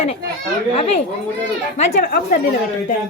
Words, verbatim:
అవి మంచిగా ఒకసారి నిలబెట్టు